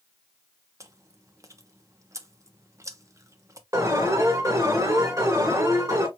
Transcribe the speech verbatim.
(no speech)